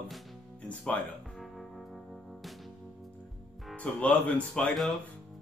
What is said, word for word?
in spite of. To love in spite of